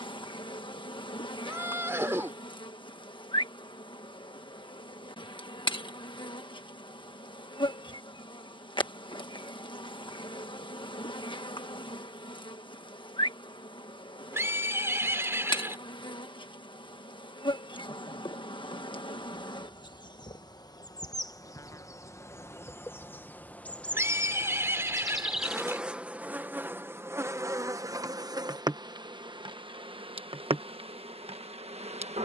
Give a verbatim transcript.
(no speech)